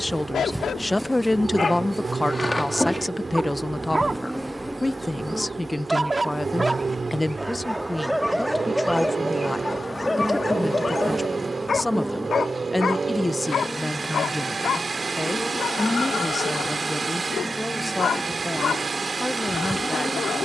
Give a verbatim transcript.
shoulders, shove her into the bottom of the cart and pile sacks of potatoes on the top of her. Three things, he continued quietly. An imprisoned queen, not to be tried for her life, the temperament of the Frenchman, some of them, and the idiocy of mankind generally. Eh? A neatly said of Ridley, well slightly deformed, hardly a hunchback,